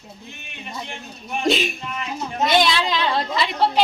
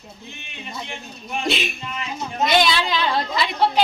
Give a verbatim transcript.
એ આરે થાળી પકડ